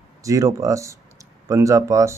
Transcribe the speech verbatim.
zero पास, पंजा पास,